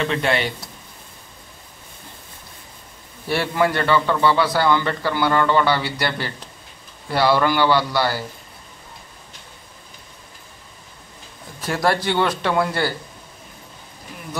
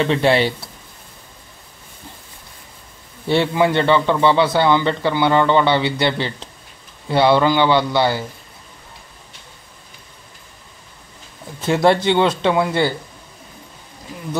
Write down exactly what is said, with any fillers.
विद्यापीठ आहेत. एक म्हणजे डॉक्टर बाबासाहेब आंबेडकर मराठवाडा विद्यापीठ, हे औरंगाबादला आहे. खेदाची गोष्ट म्हणजे